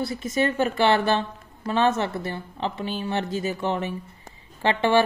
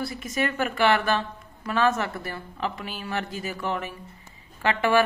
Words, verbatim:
ਤੁਸੀਂ ਕਿਸੇ ਵੀ ਪ੍ਰਕਾਰ ਦਾ ਬਣਾ ਸਕਦੇ ਹੋ ਆਪਣੀ ਮਰਜ਼ੀ ਦੇ ਅਕੋਰਡਿੰਗ। Cut work